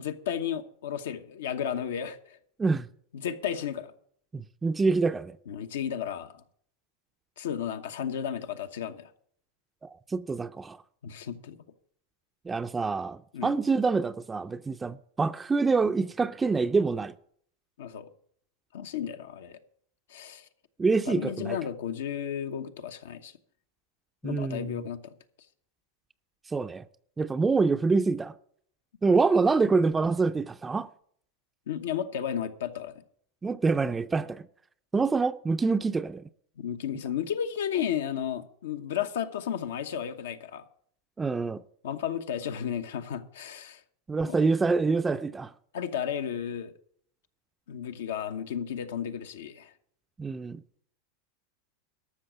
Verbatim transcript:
絶対に下ろせる、櫓の上。絶対死ぬから。一撃だからね。一撃だから、にのなんかさんじゅうダメとかとは違うんだよ。ちょっと雑魚。いや、あのさ、さんじゅうダメだとさ、別にさ、爆風では一角圏内でもない。あ、そう。楽しいんだよな、あれ。嬉しいことないか。なんかごじゅうごとかしかないでしょ。やっぱだいぶ良くなったって感じ。そうね。やっぱ猛威を振るいすぎた。でもワンはなんでこれでバランス取れていたんだ？んいや、もっとやばいのがいっぱいあったからね。もっとやばいのがいっぱいあったから。そもそもムキムキとかだよね。ムキムキさ、ムキムキがね、あの、ブラスターとそもそも相性は良くないから。うん。ワンパンムキと相性が良くないから、まあ。ブラスター許され、許されていた。ありとあらゆる武器がムキムキで飛んでくるし。うん。